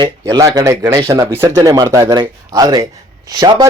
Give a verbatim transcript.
ಎಲ್ಲ ಕಡೆ ಗಣೇಶನ ವಿಸರ್ಜನೆ ಮಾಡ್ತಾ ಇದ್ದಾರೆ. ಆದರೆ ಶಬರಿ